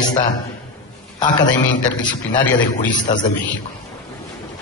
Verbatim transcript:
esta Academia Interdisciplinaria de Juristas de México.